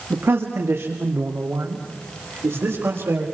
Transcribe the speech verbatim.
The present condition a normal one? Is this prosperity?